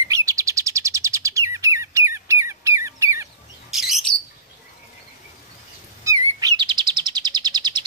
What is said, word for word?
(no speech)